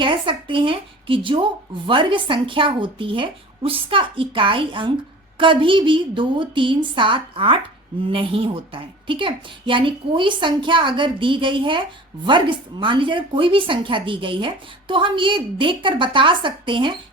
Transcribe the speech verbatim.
कह सकते हैं कि जो वर्ग संख्या होती है उसका इकाई अंक कभी भी दो, तीन, सात, आठ नहीं होता है। ठीक है, यानी कोई संख्या अगर दी गई है वर्ग, मान लीजिए कोई भी संख्या दी गई है तो हम ये देखकर बता सकते हैं